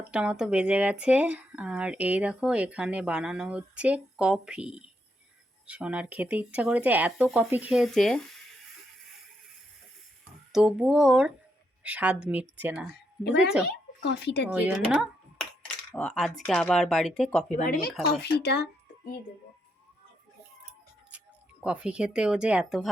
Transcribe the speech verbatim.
সাতটা মতো বেজে গেছে আর এই দেখো এখানে বানানো হচ্ছে কফি। সোনার খেতে ইচ্ছা করেছে, এত কফি খেয়েছে তবুও ওর স্বাদ মিটছে না, বুঝেছো? কফিটা ওই জন্য আজকে আবার বাড়িতে কফি বানিয়ে খাবে। কফিটা কফি খেতে ও যে এত